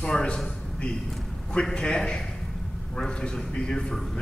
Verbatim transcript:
As far as the quick cash, royalties will be here for